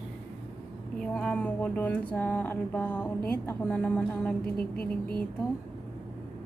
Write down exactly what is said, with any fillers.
Yung amo ko doon sa Albaha ulit. Ako na naman ang nagdilig-dilig dito.